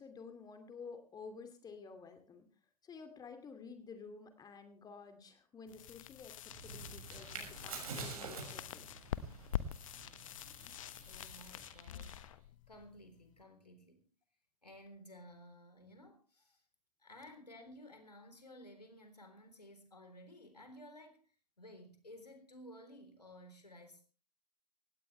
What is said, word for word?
also don't want to overstay your welcome. So you try to read the room and gauge when the socially acceptable people, you know, the comfortable neighborhood. Oh my God, completely, completely. And uh, you know, and then you announce you're leaving, and someone says already, and you're like, wait, is it too early or should I?